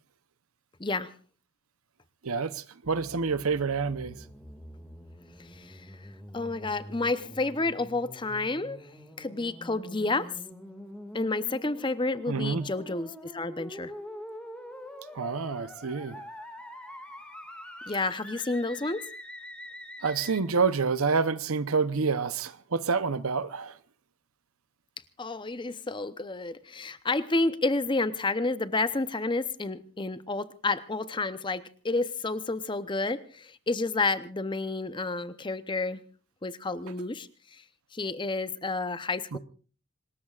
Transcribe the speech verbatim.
Yeah. Yeah, that's what are some of your favorite animes? Oh my god. My favorite of all time could be Code Geass. And my second favorite will be Mm-hmm. JoJo's Bizarre Adventure. Ah, I see. Yeah, have you seen those ones? I've seen JoJo's. I haven't seen Code Geass. What's that one about? Oh, it is so good. I think it is the antagonist, the best antagonist in in all at all times. Like it is so so so good. It's just that the main um, character, who is called Lelouch, he is a high school